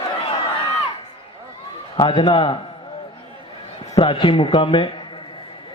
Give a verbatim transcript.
આજના પ્રાચી મુકામે